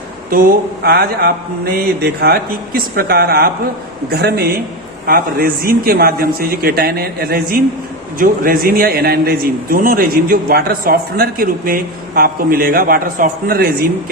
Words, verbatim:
तो आज आपने देखा कि किस प्रकार आप घर में आप रेजिन के माध्यम से जो केटाइन रेजिन जो रेजिन या एनाइन रेजिन दोनों रेजिन जो वाटर सॉफ्टनर के रूप में आपको मिलेगा, वाटर सॉफ्टनर रेजिन